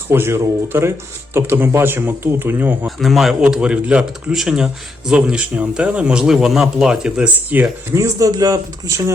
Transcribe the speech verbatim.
схожі роутери. Тобто ми бачимо, тут у нього немає отворів для підключення зовнішньої антени. Можливо, на платі десь є гнізда для підключення